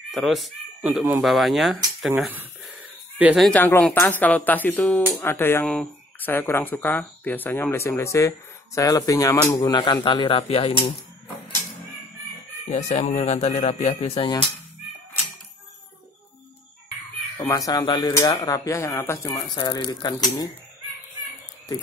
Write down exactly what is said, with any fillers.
Terus untuk membawanya dengan biasanya cangklong tas. Kalau tas itu ada yang saya kurang suka, biasanya melese-melese. Saya lebih nyaman menggunakan tali rapiah ini. Ya, saya menggunakan tali rapiah biasanya. Pemasangan tali rapiah yang atas cuma saya lilitkan gini.